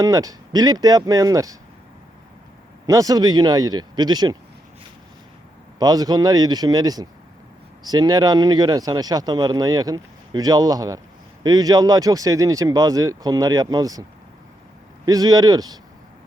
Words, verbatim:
yapmayanlar, bilip de yapmayanlar nasıl bir günah giriyor? Bir düşün. Bazı konuları iyi düşünmelisin. Senin her anını gören, sana şah damarından yakın Yüce Allah var. Ve Yüce Allah'ı çok sevdiğin için bazı konuları yapmalısın. Biz uyarıyoruz.